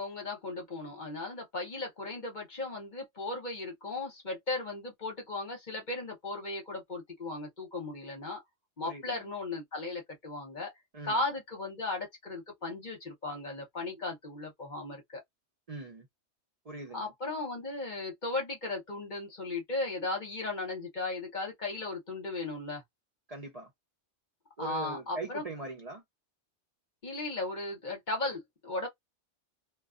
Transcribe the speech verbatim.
அவங்க தான் கொண்டு போணும். அதனால இந்த பையில குறைந்தபட்சம் வந்து போர்வை இருக்கும். ஸ்வெட்டர் வந்து போட்டுக்குவாங்க. சில பேர் இந்த போர்வைய கூட பொருத்திக்குவாங்க, தூக்க முடியலன்னா. புரியுது. மப்ளர்ன்னு ஒண்ணு தலையில கட்டுவாங்க. ம். காதுக்கு வந்து அடைச்சுக்கிறதுக்கு பஞ்சு வச்சிருப்பாங்க. அந்த பனிக்காத்து உள்ள போகாம இருக்க. ம். புரியுதுங்க. அப்புறம் வந்து துவட்டிக்கிற துண்டுன்னு சொல்லிட்டு, ஏதாவது ஈரம் நனைஞ்சுட்டா, எதுக்காவது கையில ஒரு துண்டு வேணும்ல. கண்டிப்பா. ஆ ஒரு அப்புறம் கைக்குட்டை மாரிங்களா? இல்ல, இல்ல. ஒரு அ டவல் உடம்பு